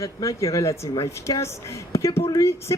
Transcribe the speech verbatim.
traitement qui est relativement efficace et que pour lui, c'est